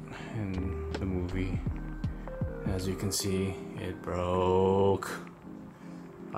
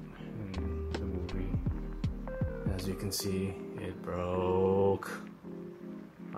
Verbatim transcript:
in the movie. As you can see, it broke.